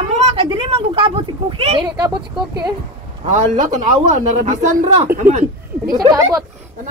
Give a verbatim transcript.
Amo ka dili man ko kabot si Cookie. Dili kabot si Cookie. Ala, tanawa, narabisan ra. Aman. Hindi siya kabot.